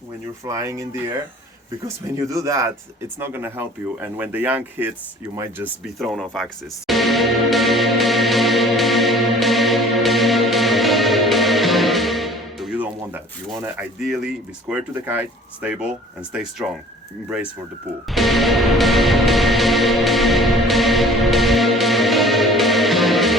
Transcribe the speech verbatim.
when you're flying in the air, because when you do that, it's not going to help you, and when the yank hits, you might just be thrown off axis. So you don't want that. You want to ideally be square to the kite, stable, and stay strong. Brace for the pull.